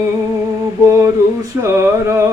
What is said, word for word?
বরুষারা